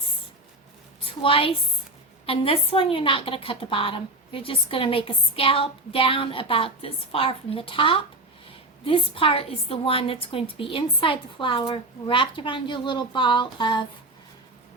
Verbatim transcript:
twice, and this one you're not going to cut the bottom. You're just going to make a scallop down about this far from the top. This part is the one that's going to be inside the flower, wrapped around your little ball of